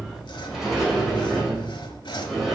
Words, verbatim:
(no speech)